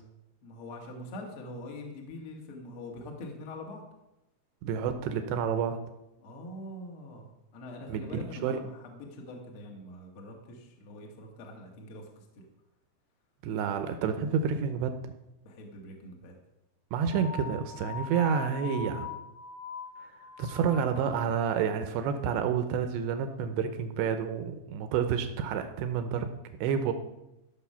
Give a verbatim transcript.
ما هو عشان مسلسل، هو اي ام دي بي ليه الفيلم هو بيحط الاتنين على بعض. بيحط الاتنين على بعض. اه انا انا خلي بالك، مديك انا ما شوية. ما حبيتش دار كده يعني، ما جربتش اللي هو ايه، اتفرجت على حلقتين كده وفكست له. لا لا، انت بتحب بريكنج باد؟ بحب بريكنج باد. ما عشان كده يا اسطى يعني فيها هي يا عم. تتفرج على ده على يعني اتفرجت على اول ثلاث سيزونات من بريكنج باد وما طقتش حلقتين من دارك، عيب والله.